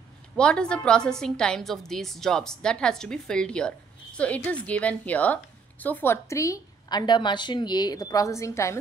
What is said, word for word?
What is the processing times of these jobs? That has to be filled here. So it is given here. So for three under machine A, the processing time is